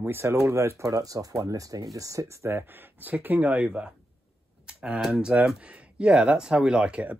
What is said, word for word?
We sell all of those products off one listing. It just sits there ticking over. And um, yeah, that's how we like it.